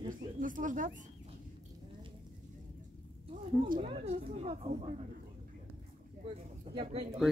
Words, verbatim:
Наслаждаться? Ну, наслаждаться.